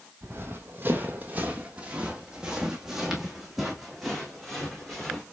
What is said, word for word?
(no speech)